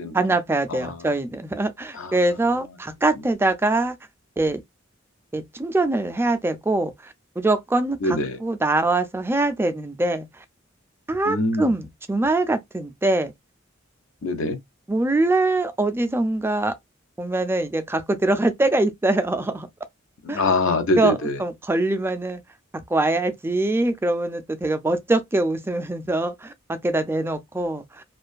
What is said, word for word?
반납해야 돼요 아. 저희는. 아. 그래서 바깥에다가 예 예 충전을 해야 되고 무조건 네네. 갖고 나와서 해야 되는데 음. 가끔 주말 같은 때 네네. 몰래 어디선가 보면은 이제 갖고 들어갈 때가 있어요. 아 그래서 네네네. 좀 걸리면은 '갖고 와야지.' 그러면은 또 되게 멋쩍게 웃으면서 밖에다 내놓고